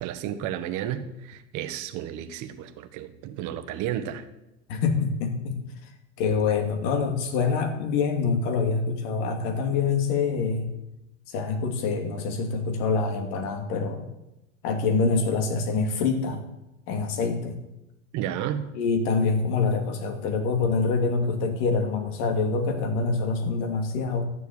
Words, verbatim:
a las cinco de la mañana, es un elixir, pues, porque uno lo calienta. Qué bueno, no, no, suena bien, nunca lo había escuchado. Acá también se, se han escuchado, no sé si usted ha escuchado las empanadas, pero aquí en Venezuela se hacen es frita en aceite. ¿Ya? Y también como la arepa, o sea, usted le puede poner el relleno que usted quiera, hermano. O sea, yo creo que acá en Venezuela son demasiado.